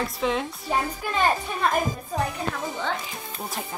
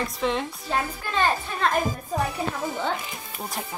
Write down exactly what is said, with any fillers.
Next first? Yeah, I'm just gonna turn that over so I can have a look. We'll take that.